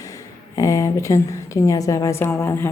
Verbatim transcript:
bütün dünya Azərbaycanlıların